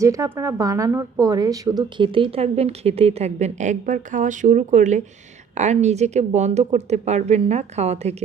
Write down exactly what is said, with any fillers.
যেটা আপনারা বানানোর পরে শুধু খেতেই থাকবেন খেতেই থাকবেন। একবার খাওয়া শুরু করলে আর নিজেকে বন্ধ করতে পারবেন না খাওয়া থেকে।